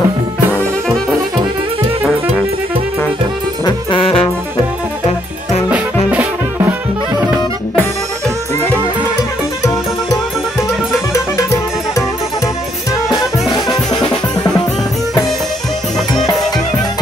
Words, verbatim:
(no speech)